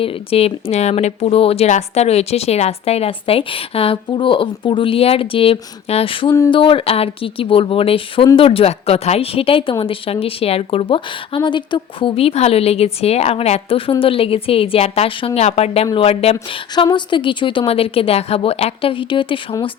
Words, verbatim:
যে মানে পুরো যে রাস্তা রয়েছে সেই রাস্তায় রাস্তায় পুরো পুরুলিয়ার যে সুন্দর আর কি কি বলবো মানে সৌন্দর্য এক কথায় সেটাই তোমাদের সঙ্গে শেয়ার করব। আমাদের তো খুবই ভালো লেগেছে, আমার এত সুন্দর লেগেছে এই যে, আর তার সঙ্গে আপার ড্যাম লোয়ার ড্যাম সমস্ত কিছুই তোমাদেরকে দেখাবো একটা ভিডিওতে, সমস্ত